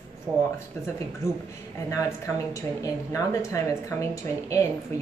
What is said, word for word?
for a specific group, and now it's coming to an end. Now the time is coming to an end for you